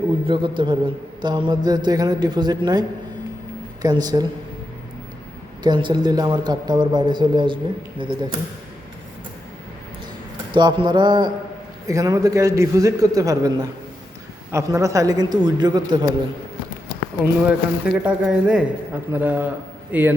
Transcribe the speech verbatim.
Withdraw করতে পারবেন। তা আমাদের তো এখানে ডিপোজিট নাই, ক্যান্সেল ক্যান্সেল দিলে আমার কার্ডটা আবার বাইরে চলে আসবে, এতে দেখেন। তো আপনারা এখানের মধ্যে ক্যাশ ডিপোজিট করতে পারবেন না, আপনারা চাইলে কিন্তু উইথড্র করতে পারবেন। অন্য অ্যাকাউন্ট থেকে টাকা এনে আপনারা এই